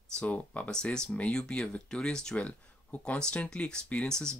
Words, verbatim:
So Baba says, may you be a victorious jewel who constantly experiences